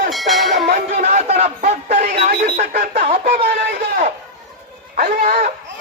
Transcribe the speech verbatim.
ಸ್ಥಳದ ಮಂಜುನಾಥನ ಭಕ್ತರಿಗೆ ಆಗಿರ್ತಕ್ಕಂಥ ಅಪಮಾನ ಇದು ಅಲ್ವಾ?